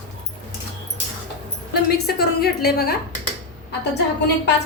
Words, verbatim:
Mix करून घेतलंय बघा. आता झाकून एक पाच